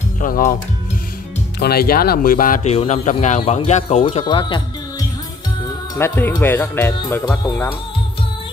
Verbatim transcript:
rất là ngon. Con này giá là mười ba triệu năm trăm ngàn, vẫn giá cũ cho các bác nha. Máy tuyển về rất đẹp, mời các bác cùng ngắm.